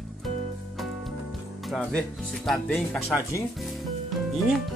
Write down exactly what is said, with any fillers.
Pra ver se tá bem encaixadinho. E